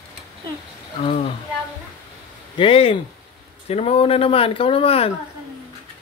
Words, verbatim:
Oh. Game. Sino mauna naman? Ikaw naman.